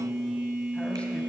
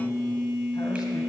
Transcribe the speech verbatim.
parachute